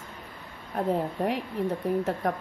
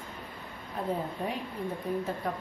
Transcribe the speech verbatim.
ada ya kayak in the in the cup